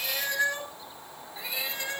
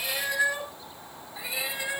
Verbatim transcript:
(no speech)